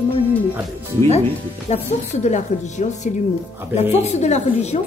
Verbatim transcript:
L'humour. Ah ben, oui, hein? oui, la force de la religion, c'est l'humour. Ah ben, la force de la religion,